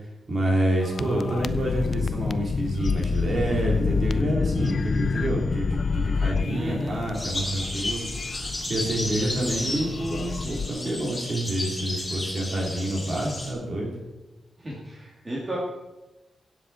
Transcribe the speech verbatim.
Mas, pô, também gosto de às vezes tomar um whiskyzinho mais leve, entendeu? Leve assim, entendeu? De, de picadinha, pá, tá mais tranquilo. E a cerveja também, pô, pô, também é bom a cerveja. Se fosse sentadinho no bar, tá doido. Então,